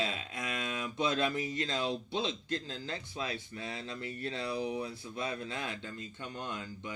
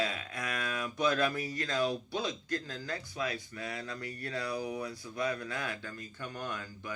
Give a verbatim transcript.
Uh, but, I mean, you know, Bullock getting the neck slice, man. I mean, you know, and surviving that. I mean, come on. But